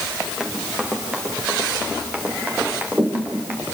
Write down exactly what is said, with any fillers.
(no speech)